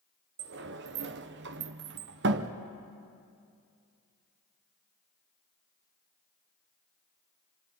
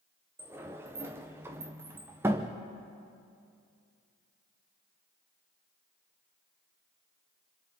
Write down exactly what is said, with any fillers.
(no speech)